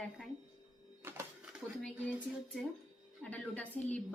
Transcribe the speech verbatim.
দেখাই। প্রথমে কিনেছি হচ্ছে একটা লোটাসের লিপ